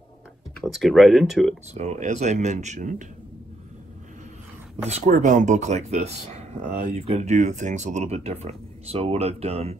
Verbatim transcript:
let's get right into it. So as I mentioned, with a square bound book like this, uh, you've got to do things a little bit different. So what I've done